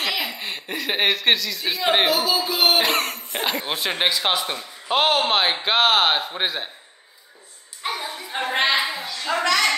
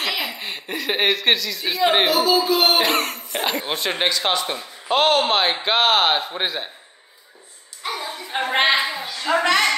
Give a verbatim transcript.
It's because she's it's pretty. What's your next costume? Oh my gosh, what is that? I love this. A rat. A rat.